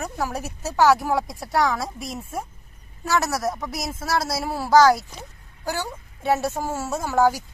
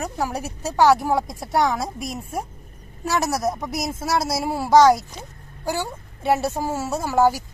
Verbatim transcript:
നമ്മൾ വിത്ത് പാകി മുളപ്പിച്ചിട്ടാണ് ബീൻസ് നടുന്നത്. അപ്പോൾ ബീൻസ് നടുന്നതിന് മുമ്പായിട്ട് ഒരു രണ്ട് ദിവസം മുമ്പ് നമ്മൾ ആ വിത്ത്